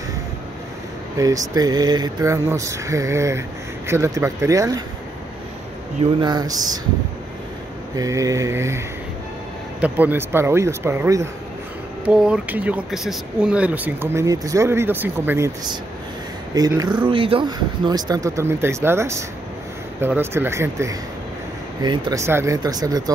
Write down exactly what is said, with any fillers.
Este, te dan unos eh, gel antibacterial y unas eh, tapones para oídos, para ruido, porque yo creo que ese es uno de los inconvenientes. Yo le vi dos inconvenientes. El ruido, no están totalmente aisladas. La verdad es que la gente entra, sale, entra, sale todo.